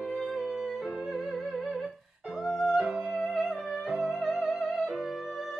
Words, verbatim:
(no speech)